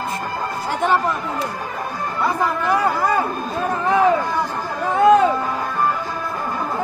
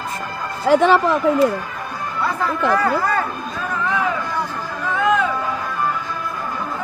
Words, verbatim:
Ay, ito na po ako kayo. Ikaw,